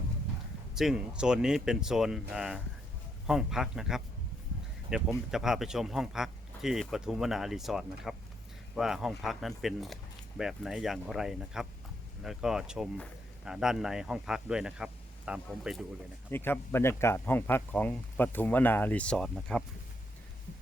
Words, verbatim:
ซึ่งโซนนี้เป็นโซนห้องพักนะครับเดี๋ยวผมจะพาไปชมห้องพักที่ปทุมวนารีสอร์ทนะครับว่าห้องพักนั้นเป็นแบบไหนอย่างไรนะครับแล้วก็ชมด้านในห้องพักด้วยนะครับตามผมไปดูเลยนะครับนี่ครับบรรยากาศห้องพักของปทุมวนารีสอร์ทนะครับ